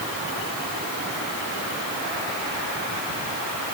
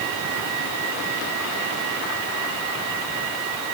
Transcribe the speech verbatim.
(no speech)